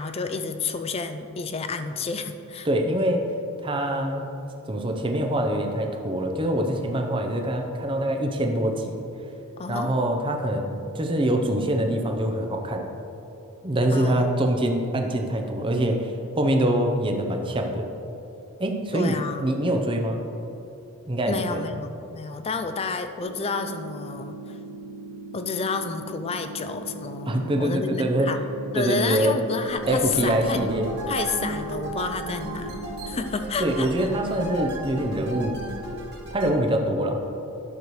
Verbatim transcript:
然后就一直出现一些案件。对，因为它怎么说，前面画的有点太拖了，就是我之前漫画也是看看到大概一千多集，哦、然后它可能就是有主线的地方就很好看，但是它中间案件太多，而且后面都演的蛮像的。哎，所以你、啊、你, 你有追吗？应该没有没有没有，但我大概我知道什么，我只知道什么苦艾酒什么，啊、对对对对对对。对对对，因为我不知道它太散，太散了，我不知道它在哪。对，我觉得它算是有点人物，它人物比较多了。